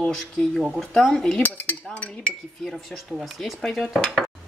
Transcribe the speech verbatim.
ложки йогурта, либо сметаны, либо кефира, все, что у вас есть, пойдет.